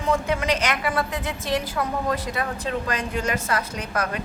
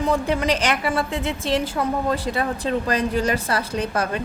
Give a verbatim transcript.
মধ্যে মানে এক আনাতে যে চেন সম্ভব হয় সেটা হচ্ছে রূপায়ণ জুয়েলার্স আসলেই পাবেন।